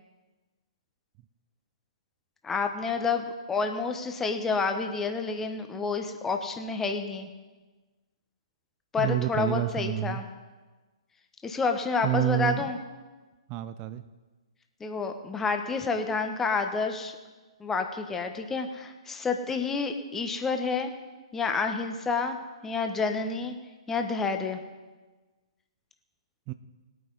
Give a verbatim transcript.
आपने मतलब ऑलमोस्ट सही जवाब ही दिया था, लेकिन वो इस ऑप्शन में है ही नहीं, पर जल्दी थोड़ा पहली बहुत बार सही सुना था। मैंने। इसके ऑप्शन वापस बता दूं? हाँ बता दे। देखो, भारतीय संविधान का आदर्श वाक्य क्या है, ठीक है? सत्य ही ईश्वर है, या अहिंसा, या जननी, या धैर्य।